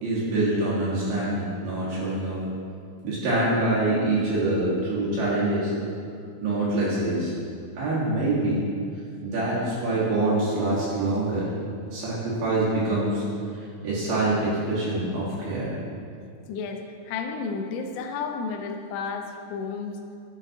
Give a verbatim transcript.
is built on understanding, not showing off. We stand by each other through challenges, not luxuries. And maybe that's why bonds last longer. Sacrifice becomes a silent expression of care. Yes, have you noticed how middle class homes